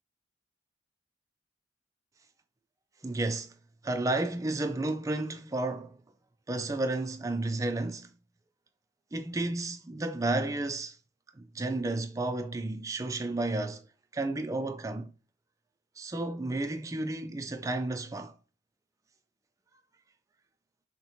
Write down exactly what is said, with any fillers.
Yes, her life is a blueprint for perseverance and resilience. It teaches that barriers, genders, poverty, social bias can be overcome. So, Marie Curie is a timeless one.